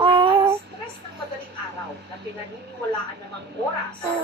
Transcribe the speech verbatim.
Stress ng madaling araw na pinaniniwalaan namang oras